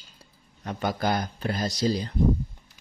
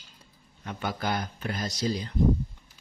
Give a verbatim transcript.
Apakah berhasil ya?